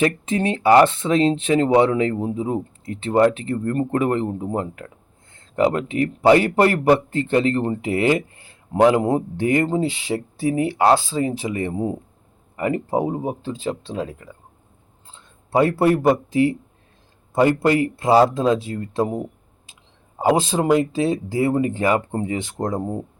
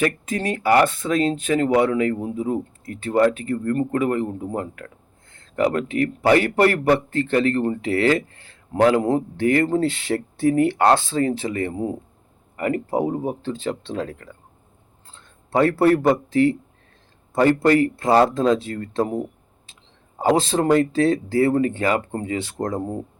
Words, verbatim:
శక్తిని ఆశ్రయించని వారునై ఉందురు, ఇటివాటికి విముఖుడవై ఉండుము అంటాడు. కాబట్టి పై పై భక్తి కలిగి ఉంటే మనము దేవుని శక్తిని ఆశ్రయించలేము అని పౌలు భక్తుడు చెప్తున్నాడు ఇక్కడ. పై పై భక్తి, పై పై ప్రార్థనా జీవితము, అవసరమైతే దేవుని జ్ఞాపకం చేసుకోవడము,